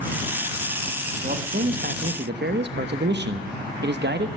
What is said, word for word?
While the phone is fastened to the various parts of the machine, it is guided